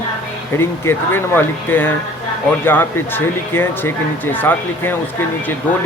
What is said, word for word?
heading केतवे नमा लिखते हैं, और जहाँ पे छः लिखे हैं, छः के नीचे सात लिखे हैं, उसके नीचे दो